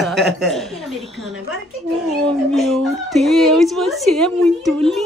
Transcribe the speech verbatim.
Que americana. Agora que que é? Oh, meu Deus, você é muito linda.